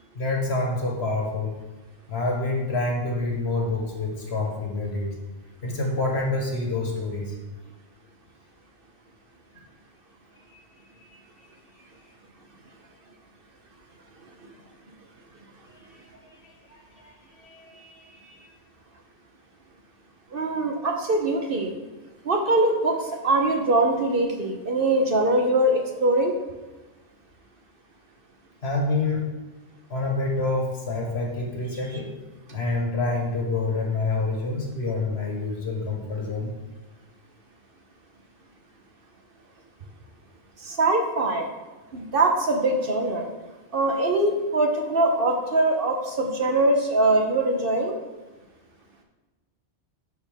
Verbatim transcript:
That sounds so powerful. I've been trying to read more books with strong female leads. It's important to see those stories. Mm, absolutely. What kind of books are you drawn to lately? Any genre you are exploring? I've been on a bit of sci-fi kick recently. I am trying to broaden my horizons beyond my usual comfort zone. Sci-fi. That's a big genre. Uh, any particular author or subgenres uh, you are enjoying?